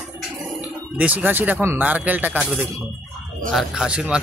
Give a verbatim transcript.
দেশি খাসির এখন নারকেলটা কাটবে দেখুন, আর খাসির মাংস